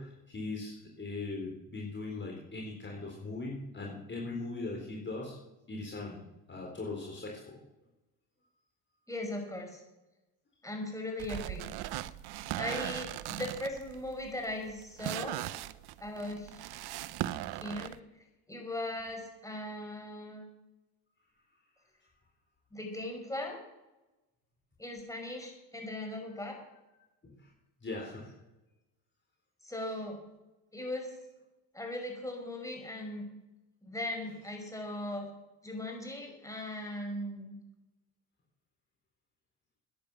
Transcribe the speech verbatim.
he's uh, been doing like any kind of movie, and every movie that he does, it is an uh, total successful. Yes, of course. I'm totally agree. I The first movie that I saw about him, it was uh, The Game Plan, in Spanish, Entrenando a Papá. Yeah. So it was a really cool movie, and then I saw Jumanji and